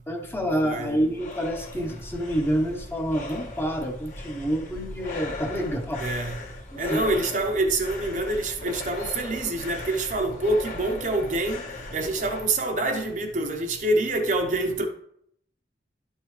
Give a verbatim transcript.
Vai te falar, aí parece que, se não me engano, eles falam, "Ó, não para, continua porque tá legal." É. É, não, eles estavam, eles, se eu não me engano, eles eles estavam felizes, né? Porque eles falam, pô, que bom que alguém. E a gente estava com saudade de Beatles, a gente queria que alguém